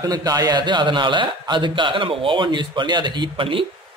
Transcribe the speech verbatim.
காயாது. அதனால அதுக்காக நம்ம ஓவன் யூஸ் பண்ணி அதை ஹீட் பண்ணி